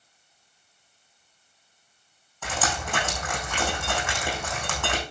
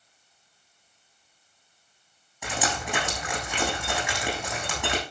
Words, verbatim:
(no speech)